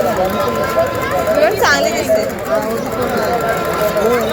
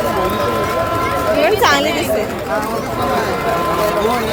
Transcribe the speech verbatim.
चांगले दिसतात.